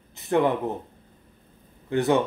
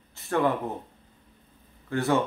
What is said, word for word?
추적하고, 그래서